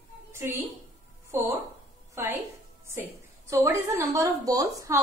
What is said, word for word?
three, four, five, six. So what is the number of balls? How